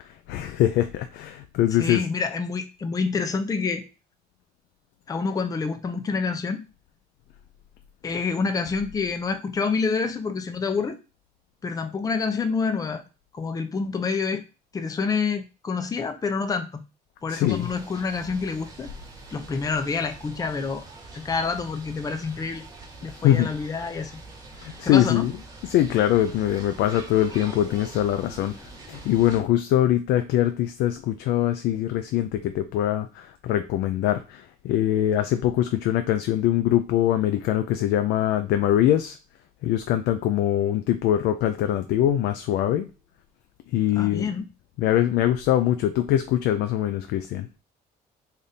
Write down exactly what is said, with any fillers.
Entonces Sí, es... mira, es muy, es muy interesante que a uno cuando le gusta mucho una canción, es una canción que no has escuchado miles de veces porque si no te aburre, pero tampoco una canción nueva nueva. Como que el punto medio es que te suene conocida, pero no tanto. Por eso cuando Sí, uno descubre una canción que le gusta, los primeros días la escucha, pero a cada rato porque te parece increíble. Después ya la olvidas y así. ¿Te sí, pasa, no? sí, sí, claro, me, me pasa todo el tiempo, tienes toda la razón. Y bueno, justo ahorita, ¿qué artista has escuchado así reciente que te pueda recomendar? Eh, hace poco escuché una canción de un grupo americano que se llama The Marías. Ellos cantan como un tipo de rock alternativo, más suave. Ah, Y bien. me ha, me ha gustado mucho. ¿Tú qué escuchas más o menos, Cristian?